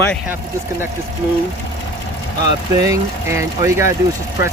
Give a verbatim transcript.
Might have to disconnect this blue uh, thing, and all you gotta do is just press